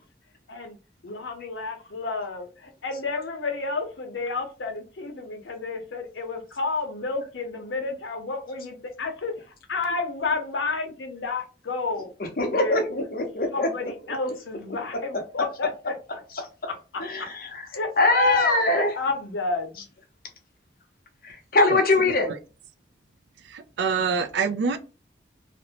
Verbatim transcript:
and long last love. And everybody else, they all started teasing me because they said it was called Milk in the Minotaur. What were you thinking? I said, I, my mind did not go where somebody else's mind was. I'm done. Kelly, what you reading? Uh, I want